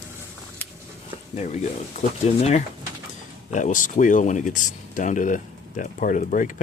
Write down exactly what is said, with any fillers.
There we go, clipped in there. That will squeal when it gets down to the that part of the brake pad.